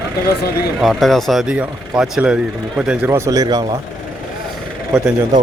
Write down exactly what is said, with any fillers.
அட்டகாசம் அதிகம் அட்டகாசம் அதிகம் பாய்ச்சல் அதிகம் முப்பத்தஞ்சு ரூபா சொல்லியிருக்காங்களா முப்பத்தஞ்சு வந்தால்